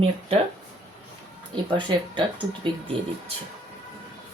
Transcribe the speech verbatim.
একটা এই পাশে একটা টুথপিক দিয়ে দিচ্ছি।